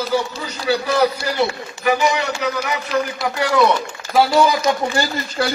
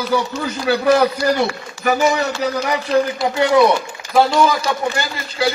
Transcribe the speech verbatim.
Zaokružime broja cenu za novega gradonačelnika Perova, za novata pobednička